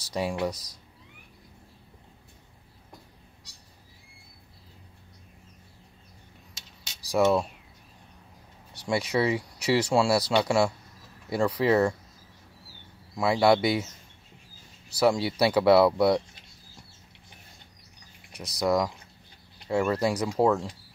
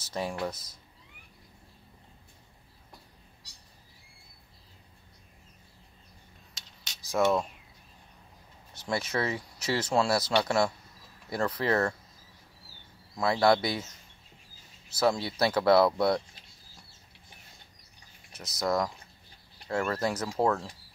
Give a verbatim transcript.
stainless. So just make sure you choose one that's not going to interfere. Might not be something you think about, but just uh, everything's important.